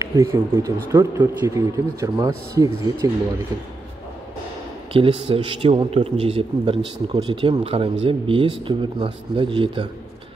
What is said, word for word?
екеуін көйтеміз төрт, төрт жетіге көйтеміз, жиырма сегізге тең болады екен. Келесі үште он төртінші есептің біріншісін көрсетемін, қараймыз. бес түбірдің астында жеті.